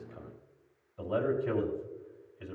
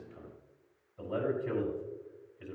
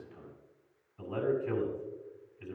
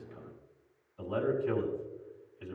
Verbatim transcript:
The letter killeth